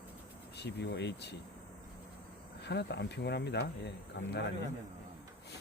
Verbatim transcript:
십이호 에이치 하나도 안 피곤합니다. 예, 감나라님.